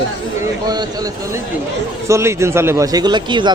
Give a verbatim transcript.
চল্লিশ দিন চল্লিশ দিন চলে বয়স। এগুলো কি